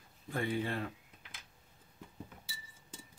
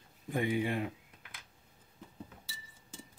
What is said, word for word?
the uh,